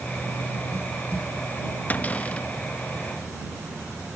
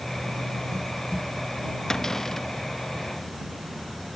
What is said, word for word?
(no speech)